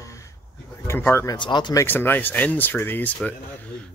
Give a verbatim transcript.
compartments. I'll have to make some nice ends for these, but